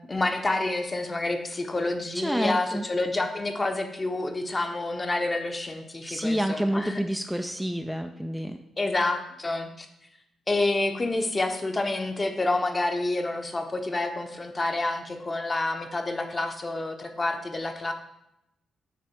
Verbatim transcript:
Umanitari nel senso magari psicologia, Certo. sociologia, quindi cose più diciamo non a livello scientifico Sì, anche insomma. molto più discorsive, quindi Esatto. E quindi sì, assolutamente, però magari, non lo so, poi ti vai a confrontare anche con la metà della classe o tre quarti della cla